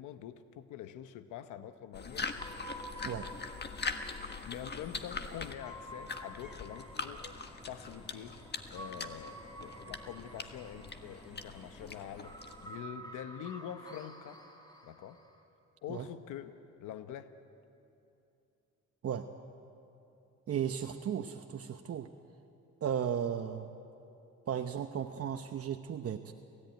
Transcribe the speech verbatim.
d'autres pour que les choses se passent à notre manière. Ouais. Mais en même temps qu'on ait accès à d'autres langues pour faciliter euh, la communication internationale, des lingua franca, d'accord, autre ouais. que l'anglais. Ouais. Et surtout, surtout, surtout, euh, par exemple, on prend un sujet tout bête.